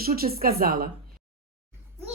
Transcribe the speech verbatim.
шуче сказала.